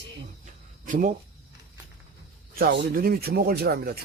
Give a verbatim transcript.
주먹. 자, 우리 누님이 주먹을 싫어합니다.